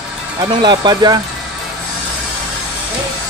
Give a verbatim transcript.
Anong lapad ya?